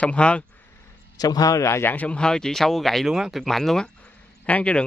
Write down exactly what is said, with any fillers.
xông hơi. Xông hơi là dạng xông hơi chỉ sâu gầy luôn á, cực mạnh luôn á. Chứ đừng